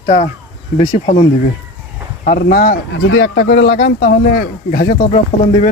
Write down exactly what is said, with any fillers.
তা বেশি ফলন দিবে। আর না যদি একটা করে লাগান তাহলে ঘাসে ততটা ফলন দিবে।